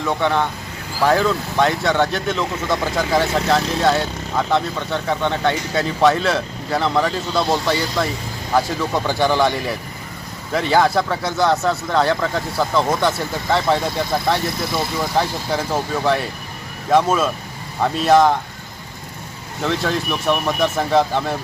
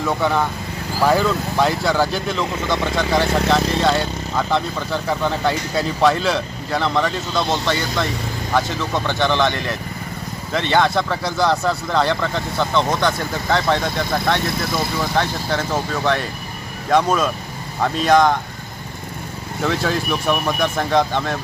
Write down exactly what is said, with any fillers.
लोकांना बाहेरून बाहेरच्या राज्यातील लोकसुद्धा प्रचार करायसाठी आणलेले आहेत। आता आम्ही प्रचार करताना काही ठिकाणी पाहिलं की ज्यांना मराठीसुद्धा बोलता येत नाही असे लोक प्रचाराला आलेले आहेत। तर या अशा प्रकारचा असा असेल तर अशा प्रकारची सत्ता होत असेल तर काय फायदा त्याचा, काय जनतेचा उपयोग, काय शेतकऱ्यांचा उपयोग आहे। त्यामुळं आम्ही या चव्वेचाळीस लोकसभा मतदारसंघात आम्ही